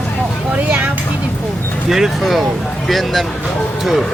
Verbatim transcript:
Korea beautiful. Beautiful. Vietnam too.